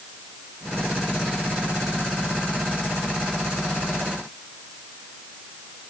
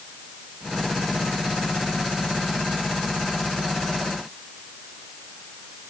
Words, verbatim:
(no speech)